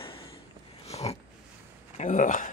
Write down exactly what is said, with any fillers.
Ugh.